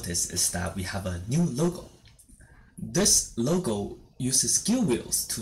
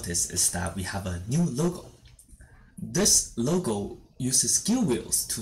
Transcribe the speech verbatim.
This is that we have a new logo. This logo uses skill wheels to